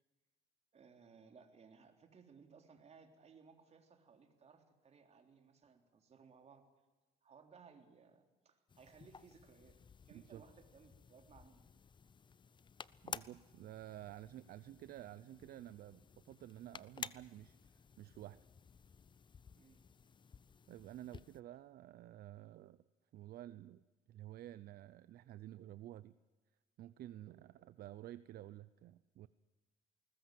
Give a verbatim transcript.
آآ لأ، يعني ه فكرة إن أنت أصلًا قاعد أي موقف يحصل حواليك تعرف تتريق عليه مثلًا، تهزروا مع بعض، الحوار ده هي هيخلّيك فيه ذكريات، لكن أنت بالضبط. لوحدك تعمل ذكريات مع مين؟ بالضبط. ده علشان علشان كده علشان كده أنا ب بافضّل إن أنا أروح مع حد مش مش لوحدي. إمم. طيب أنا لو كده بقى آآ في موضوع ال الهواية ال اللي إحنا عايزين نجرّبوها دي، ممكن أبقى قريب كده أقول لك